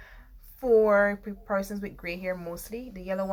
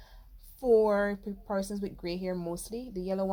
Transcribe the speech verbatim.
for persons with gray hair mostly. The yellow one